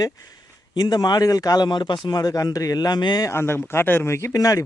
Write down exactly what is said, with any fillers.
இந்த மாடுகள் காளை மாடு பசு மாடு கன்று எல்லாமே அந்த காட்டு எருமைக்கு பின்னாடி